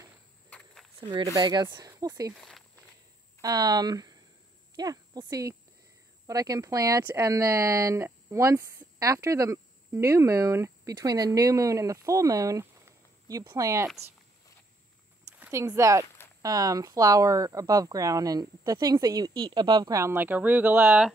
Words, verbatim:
some rutabagas. We'll see. Um, yeah, we'll see what I can plant. And then once after the new moon, between the new moon and the full moon, you plant things that um, flower above ground, and the things that you eat above ground, like arugula